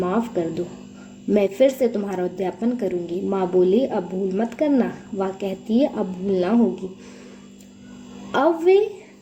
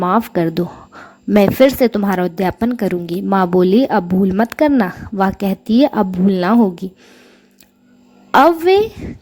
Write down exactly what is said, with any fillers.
माफ़ कर दो, मैं फिर से तुम्हारा उद्यापन करूंगी। माँ बोली, अब भूल मत करना। वह कहती है, अब भूल ना होगी। अब वे